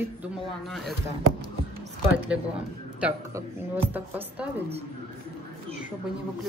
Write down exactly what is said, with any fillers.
Думала, она это спать легла. Так, как мне вас так поставить, чтобы не выключать.